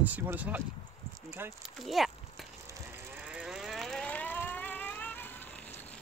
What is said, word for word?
See what it's like, okay? Yeah.